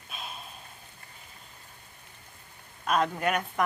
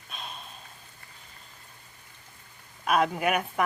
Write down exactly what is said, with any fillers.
I'm gonna find